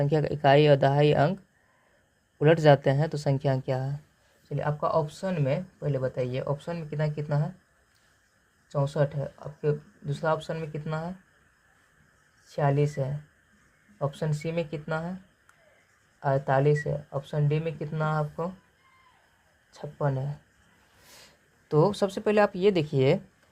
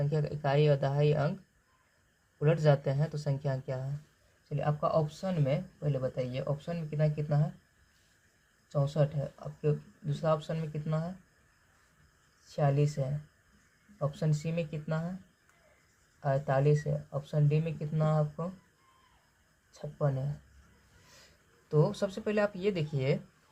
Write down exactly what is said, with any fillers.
संख्या का इकाई और दहाई अंक उलट जाते हैं तो संख्या क्या है। चलिए आपका ऑप्शन में पहले बताइए, ऑप्शन में कितना कितना है, चौंसठ है। आपके दूसरा ऑप्शन में कितना है, छियालीस है। ऑप्शन सी में कितना है, अड़तालीस है। ऑप्शन डी में कितना है आपको, छप्पन है। तो सबसे पहले आप ये देखिए